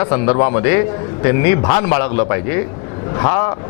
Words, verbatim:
संदर्भामध्ये त्यांनी भान बाळगलं पाहिजे. हा